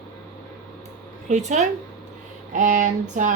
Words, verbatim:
Pluto, and uh,